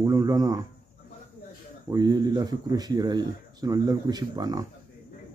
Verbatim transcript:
Ulolana o yeli la fi kurushi rai sino la fi kurushi bana